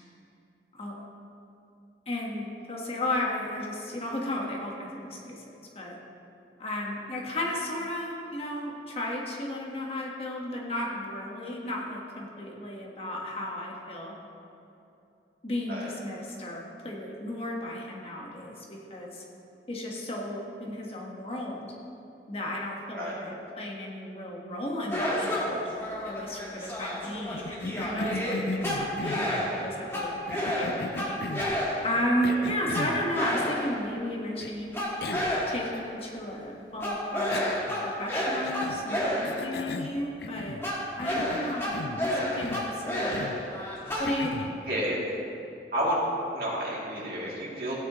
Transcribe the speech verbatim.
Um, and they'll say, "Oh, I, I just," you know, he'll come up with all kinds of excuses, but um, I kind of, sort of, you know, try to let him know how I feel, but not really, not like completely about how I feel being dismissed or completely ignored by him nowadays because he's just so in his own world that I don't feel like I'm playing any real role in his world, at least for the time being. You know, that's what he basically um, yeah, so I don't know. I was thinking maybe eventually taking him to a follow professional or something maybe, but I don't know. Something else. What do you think? Yeah, I would no, I agree there. If you feel